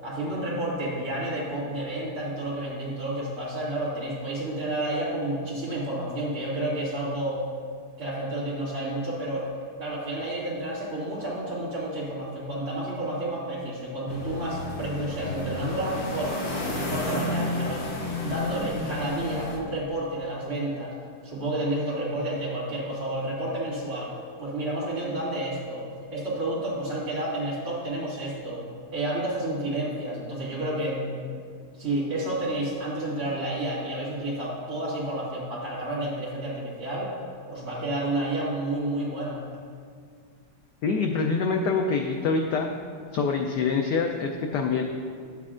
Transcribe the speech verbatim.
haciendo un reporte diario de, de ventas, de todo lo que vendéis, todo lo que os pasa, claro, tenéis, podéis entrenar ahí con muchísima información, que yo creo que es algo que la gente no sabe mucho, pero claro, al final hay que entrenarse con mucha, mucha, mucha, mucha información. Cuanta más información, más preciso. Y cuanto tú más preciso seas entrenando, mejor. Dándole cada día un reporte de las ventas. Supongo que tendréis dos reportes de cualquier cosa, o el reporte mensual. Pues mira, hemos vendido tan de esto. Estos productos pues han quedado en el stock, tenemos esto. Eh, ha habido esas incidencias. Entonces yo creo que si eso tenéis antes de entrenar la I A y habéis utilizado toda esa información para cargar la inteligencia artificial, os va a quedar una I A muy, muy buena. Sí, y precisamente algo que dijiste ahorita sobre incidencias es que también